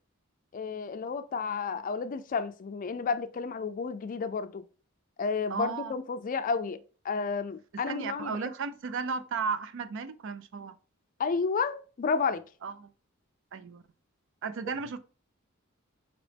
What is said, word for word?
آه، اللي هو بتاع اولاد الشمس، بما ان بقى بنتكلم عن الوجوه الجديده برضو. آه، برضو كان اه، فظيع قوي. آم، انا من استني، النوع اللي اولاد بحب. شمس ده اللي هو بتاع احمد مالك ولا مش هو؟ ايوه، برافو عليكي. اه، ايوه. اتصدق انا ما